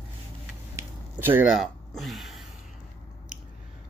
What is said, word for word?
Check it out.